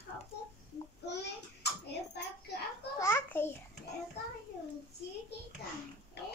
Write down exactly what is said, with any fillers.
Aku come eu pago. Paga. Eu gosto de